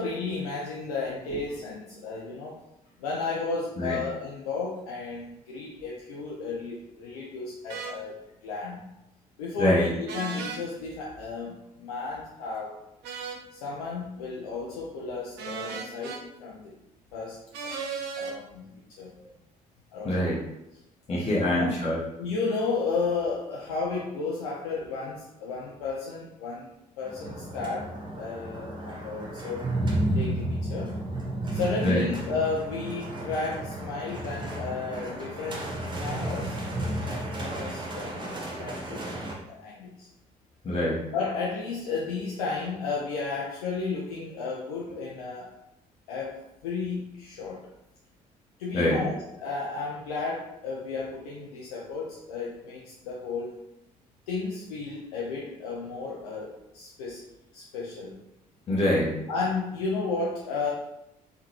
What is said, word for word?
really imagine the entire sense. Uh, you know, when I was Right. uh, in walk and greet a few uh, rel- relatives at a gland. Before we Right. even reaches the fa- uh, math have, someone will also pull us uh, aside from the first uh, in the picture around me. Right. Yeah, I'm And sure. you know uh, how it goes after once one person one person start uh, and also take the picture. Right. Suddenly uh, we crack smile and uh, different cameras cameras uh, at different angles. Right. But at least uh, this time uh, we are actually looking uh, good in uh, every shot. To be Right. honest, uh, I'm glad uh, we are putting these efforts. Uh, it makes the whole things feel a bit uh, more uh, spec- special. Right. And you know what? Uh,